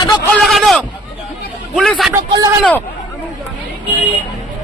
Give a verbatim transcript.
আটক করলো কেন? পুলিশ আটক করলো কেন?